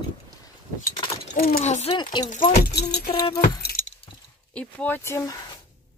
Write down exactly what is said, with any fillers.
у магазин, і в банк мені треба. І потім